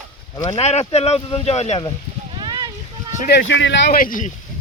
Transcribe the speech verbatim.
नाही रस्त्याला लावतो तुमच्या वाली आता शिडी शिडी लावायची.